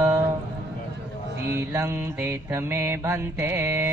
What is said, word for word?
शीलं देथ मे भन्ते।